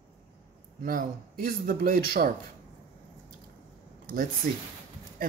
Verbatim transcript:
Now, is the blade sharp? Let's see.